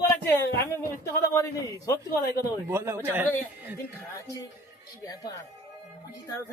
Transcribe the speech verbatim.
বলেছে, আমি মিথ্যে কথা বলিনি, সত্যি কথা এই কথা বলি।